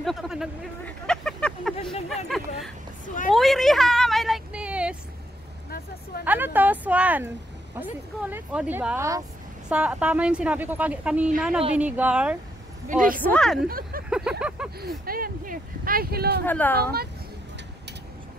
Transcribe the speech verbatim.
Ang ganda na, diba? Swan. Uy, Riham! I like this! Nasa swan. Ano to? Swan? Let's go, let's go. O, diba? Sa, tama yung sinabi ko kanina na vinegar. O, swan! Ayan, here. Hi, hello. Hello. How much?